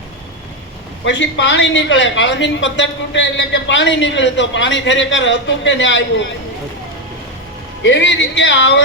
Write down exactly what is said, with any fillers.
પછી પાણી નીકળે, કાળમીન પથ્થર તૂટે એટલે કે પાણી નીકળે, તો પાણી ખરેખર હતું કે ન આવ્યું એવી રીતે આવે.